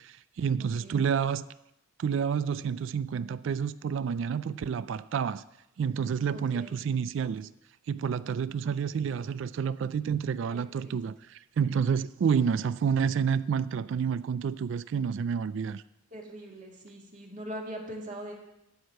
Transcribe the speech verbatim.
Y entonces tú le dabas, tú le dabas doscientos cincuenta pesos por la mañana porque la apartabas y entonces le Ok. ponía tus iniciales. Y por la tarde tú salías y le dabas el resto de la plata y te entregaba la tortuga. Entonces, uy, no, esa fue una escena de maltrato animal con tortugas que no se me va a olvidar. Terrible, sí, sí, no lo había pensado